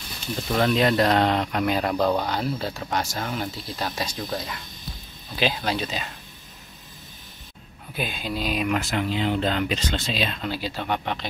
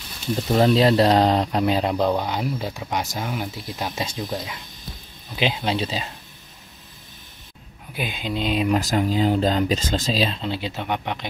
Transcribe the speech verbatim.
Kebetulan dia ada kamera bawaan udah terpasang, nanti kita tes juga ya. Oke, lanjut ya. Oke, ini masangnya udah hampir selesai ya, karena kita pakai